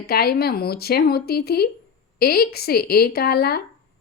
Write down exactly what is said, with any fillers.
इकाई में मूछें होती थी, एक से एक आला,